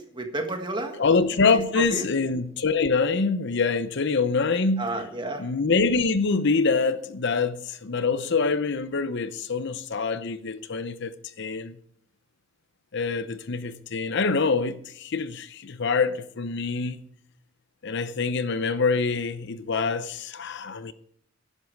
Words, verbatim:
with Pep Guardiola. All the trophies in twenty nine, yeah, in twenty oh nine. Uh, yeah. Maybe it will be that that, but also I remember with so nostalgic the twenty fifteen, uh, the twenty fifteen. I don't know. It hit hit hard for me, and I think in my memory it was. I mean,